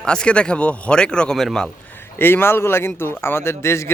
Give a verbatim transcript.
আজকে দেখাবো হরেক রকমের মাল। এই মালগুলা কিন্তু আমাদের দেশ